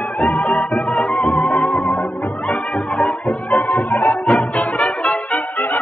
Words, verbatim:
(no speech)